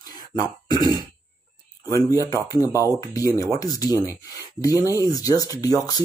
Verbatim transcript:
Now, when we are talking about D N A, what is D N A? D N A is just deoxy